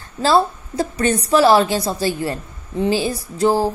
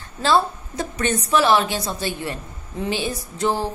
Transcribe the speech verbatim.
Now the principal organs of the U N means जो